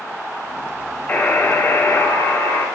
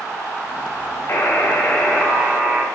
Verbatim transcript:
(no speech)